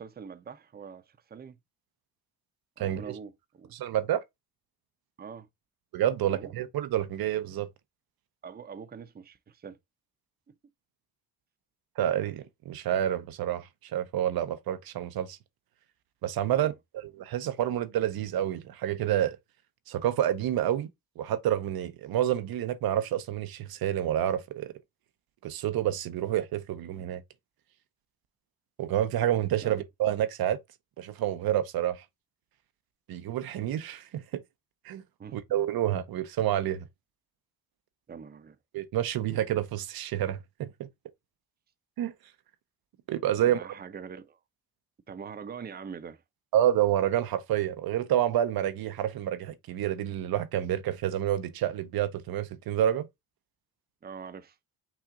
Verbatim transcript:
مسلسل المداح هو شيخ سليم كان هيكون جاي ابوه ابوه مسلسل المداح اه بجد ولا كان ابوه جاي مولد ولا كان جاي ايه بالظبط؟ ابوه ابوه كان اسمه الشيخ سليم. تقريبا مش عارف بصراحة، مش عارف هو، لا ما اتفرجتش على المسلسل. بس عامة بحس حوار المولد ده لذيذ قوي، حاجة كده ثقافة قديمة قوي. وحتى رغم ان معظم الجيل اللي هناك ما يعرفش اصلا مين الشيخ سالم ولا يعرف آه، قصته، بس بيروحوا يحتفلوا باليوم هناك. وكمان في حاجة منتشرة اه بيعملوها هناك ساعات بشوفها مبهرة بصراحة. بيجيبوا الحمير مم. ويلونوها ويرسموا عليها يا نهار ابيض. ويتمشوا بيها كده في وسط الشارع. بيبقى زي ده حاجه غير ده مهرجان يا عم ده. اه ده مهرجان حرفيا. وغير طبعا بقى المراجيح، عارف المراجيح الكبيره دي اللي الواحد كان بيركب فيها زمان يقعد يتشقلب بيها ثلاثمية وستين درجه. اه عارف.